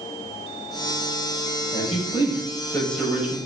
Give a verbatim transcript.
As you please, said Sir Richmond.